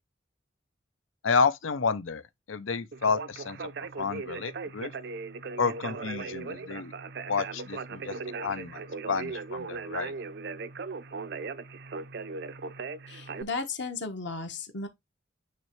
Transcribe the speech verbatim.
I often wonder if they felt a sense of profound relief, grief, or confusion as they watched these majestic animals vanish from the horizon. That sense of loss